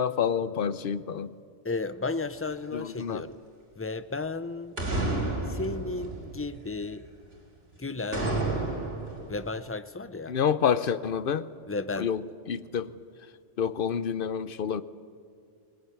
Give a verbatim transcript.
falan o parçayı falan. Ee, ben yaşlı ağacından şey diyorum. Ve ben senin gibi gülen. Ve ben şarkısı var ya. Ne o parçanın adı? Ve ben. Yok ilk de yok onu dinlememiş olabilir.